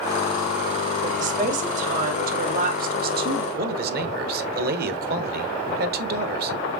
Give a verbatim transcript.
The space of time to relax was too. One of his neighbors, a lady of quality, had two daughters.